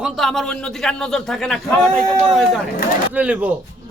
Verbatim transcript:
তখন তো আমার অন্যদিকে আর নজর থাকে না, খাওয়াটাই তো বড় হয়ে যায়।